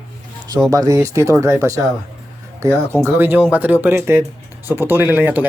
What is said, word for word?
So bali stator drive pa siya. Kaya kung gawin yung battery operated, so putulin lang niya to guys.